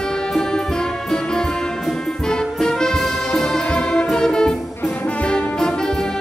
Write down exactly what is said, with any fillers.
(no speech)